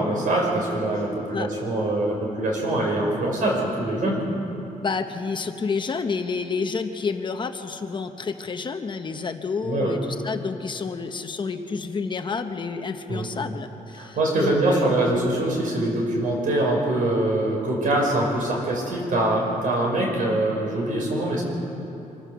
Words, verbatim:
Ouais, ça reste parce que la la Ah. population, heu, la population, elle est influençable, surtout les jeunes. Bah, puis surtout les jeunes et les les jeunes qui aiment le rap sont souvent très, très jeunes, hein, les Ouais, ados et tout ouais. ça, donc ils sont le ce sont les plus vulnérables et Mmh. influençables. Moi, ce que j'aime Donc bien sur les réseaux sociaux aussi, c'est les documentaires un peu, heu, cocasses, un peu sarcastiques. Tu as tu as un mec, heu, j'ai oublié son nom, mais